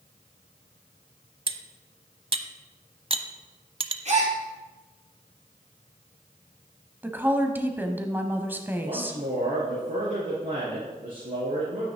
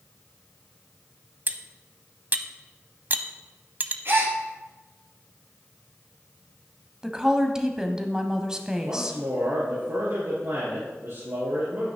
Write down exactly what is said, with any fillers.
The color deepened in my mother's face. Once more, the further the planet, the slower it moves.